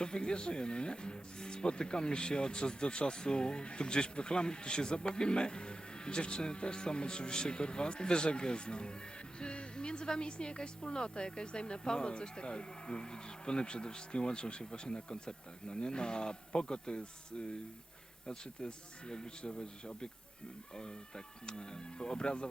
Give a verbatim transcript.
Pięknie żyje, no nie? Spotykamy się od czasu do czasu, tu gdzieś wychlamy, tu się zabawimy. Dziewczyny też są oczywiście, kurwa, wiesz jak jest, no. Czy między wami istnieje jakaś wspólnota, jakaś wzajemna pomoc, no, coś takiego? Tak, widzisz, one przede wszystkim łączą się właśnie na koncertach, no nie? No a Pogo to jest, yy, znaczy to jest, jakby ci powiedzieć, obiekt, o, tak, yy, obrazowa